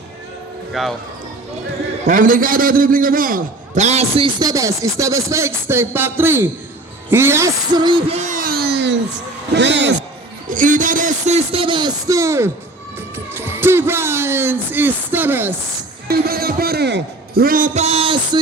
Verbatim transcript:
Ikaw. Obligado, dribbling na mo. Pass si Esteves. Esteves fakes. Take back three. Yes, three points. Yes. Esteves si Esteves. Two. Two points. Esteves. Roll pass.